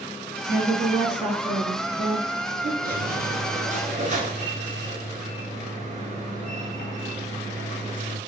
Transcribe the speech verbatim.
Nevertheless, suffering. But